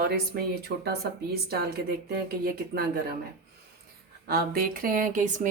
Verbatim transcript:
और इसमें ये छोटा सा पीस डाल के देखते हैं कि ये कितना गर्म है। आप देख रहे हैं कि इसमें